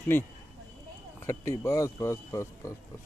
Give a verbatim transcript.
नहीं खट्टी, बस बस बस बस बस